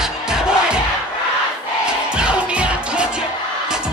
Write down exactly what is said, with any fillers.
(no speech)